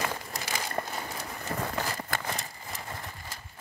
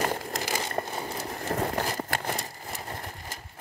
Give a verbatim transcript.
(no speech)